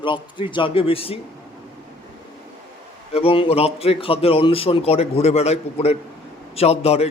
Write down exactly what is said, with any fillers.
রাত্রি জাগে বেশি এবং রাত্রে খাদ্যের অন্বেষণ করে, ঘুরে বেড়ায় পুকুরের চার ধারে